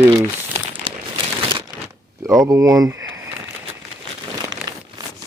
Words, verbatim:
is the other one.